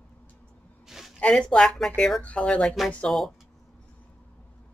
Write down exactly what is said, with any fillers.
And it's black, my favorite color, like my soul.